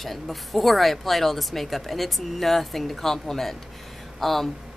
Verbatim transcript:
before I applied all this makeup, and it's nothing to compliment. Um,